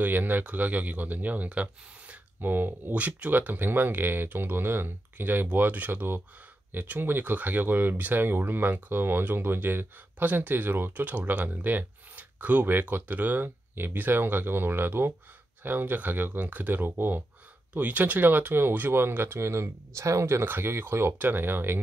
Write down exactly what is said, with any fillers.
옛날 그 가격이거든요. 그러니까 뭐 오십 주 같은 백만 개 정도는 굉장히 모아두셔도 예, 충분히 그 가격을 미사용이 오른 만큼 어느 정도 이제 퍼센테이지로 쫓아 올라가는데, 그 외의 것들은 예, 미사용 가격은 올라도 사용제 가격은 그대로고, 또 이천칠 년 같은 경우는 오십 원 같은 경우에는 사용제는 가격이 거의 없잖아요.